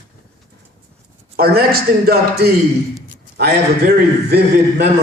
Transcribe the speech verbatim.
Our next inductee, I have a very vivid memory